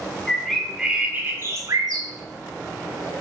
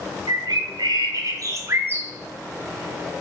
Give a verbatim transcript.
(no speech)